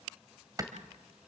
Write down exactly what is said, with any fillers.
(no speech)